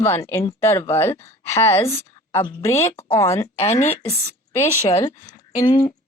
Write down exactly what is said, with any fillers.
one interval has a break on any special in